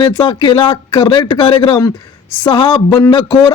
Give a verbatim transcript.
चा केला करेक्ट कार्यक्रम. सहा बंडखोर